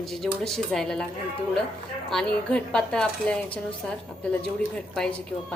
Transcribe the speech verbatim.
म्हणजे जेवढं शिजायला लागेल तेवढं, आणि घट पातळ आपल्या याच्यानुसार आपल्याला जेवढी घट पाहिजे किंवा